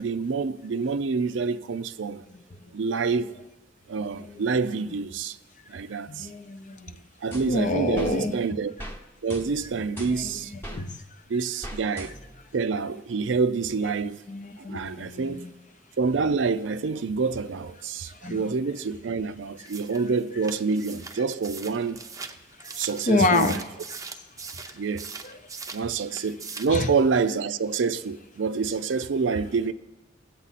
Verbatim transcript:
the more the money usually comes from live um, live videos like that. At least I think there was this time that there was this time this this guy Pella he held this live, and I think from that live I think he got about he was able to earn about a hundred plus million just for one successful Wow. live. Yeah, one success. Not all lives are successful, but a successful life giving